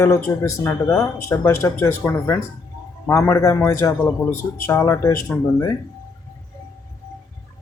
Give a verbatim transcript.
చూపిస్తున్నట్టుగా step by step చేసుకోండి friends. మామిడికాయ మొయ్యి చేపల పులుసు చాలా టేస్ట్ ఉంటుంది.